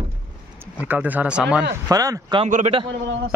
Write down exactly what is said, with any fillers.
निकालते सारा सामान। फरहान काम करो बेटा।